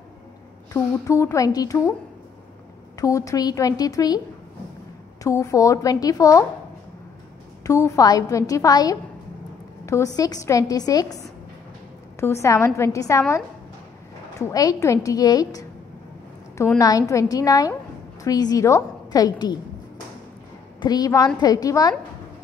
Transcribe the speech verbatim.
two two twenty-two, two three twenty-three, two four twenty-four, two five twenty-five, two six twenty-six, two seven twenty-seven, two eight twenty-eight, two nine twenty-nine, three zero thirty, three one thirty-one,